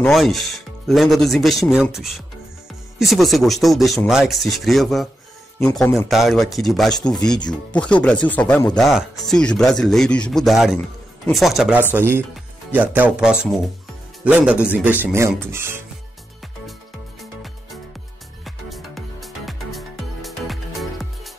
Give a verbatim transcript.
Nós, Lenda dos Investimentos. E se você gostou, deixa um like, se inscreva e um comentário aqui debaixo do vídeo, porque o Brasil só vai mudar se os brasileiros mudarem. Um forte abraço aí e até o próximo Lenda dos Investimentos.